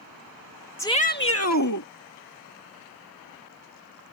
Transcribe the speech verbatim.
Damn you!